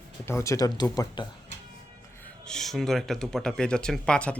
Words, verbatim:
এটা হচ্ছে এটার দুপাট্টা, সুন্দর একটা দুপাট্টা পেয়ে যাচ্ছেন, পাঁচ হাত